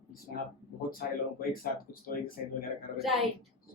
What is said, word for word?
इसमें आप बहुत सारे लोगों को एक साथ कुछ तो एक्सरसाइज वगैरह कर रहे हैं, राइट।